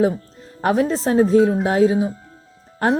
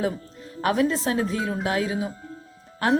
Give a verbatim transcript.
അവൻ്റെ സന്നിധിയിൽ ഉണ്ടായിരുന്നു. അന്ന്